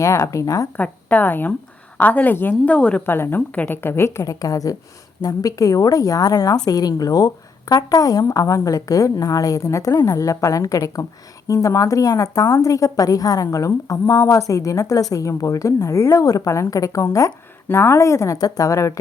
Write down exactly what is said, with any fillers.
அப்படின்னா கட்டாயம் அதில் எந்த ஒரு பலனும் கிடைக்கவே கிடைக்காது. நம்பிக்கையோடு யாரெல்லாம் செய்கிறீங்களோ கட்டாயம் அவங்களுக்கு நாளைய தினத்தில் நல்ல பலன் கிடைக்கும். இந்த மாதிரியான தாந்திரிக பரிகாரங்களும் அமாவாசை தினத்தில் செய்யும் பொழுது நல்ல ஒரு பலன் கிடைக்குங்க. நாளைய தினத்தை தவற விட்டு